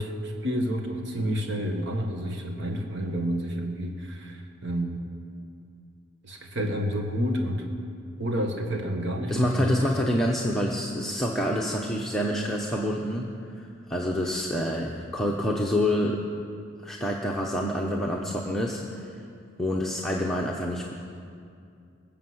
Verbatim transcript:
Spiel sucht auch ziemlich schnell andere Süchte einfallen, wenn man sich irgendwie, ähm, es gefällt einem so gut und oder es gefällt einem gar nicht. Das macht halt, das macht halt den Ganzen, weil es, es ist auch geil, das ist natürlich sehr mit Stress verbunden. Also das äh, Cortisol steigt da rasant an, wenn man am Zocken ist. Und es ist allgemein einfach nicht